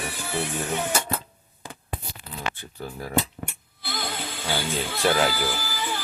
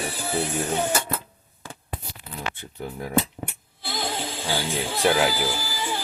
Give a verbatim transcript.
Перевіримо. Ну, це то не радіо. А, ні, це радіо.